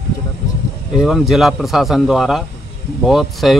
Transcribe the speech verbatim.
एवं जिला प्रशासन द्वारा बहुत सहयोग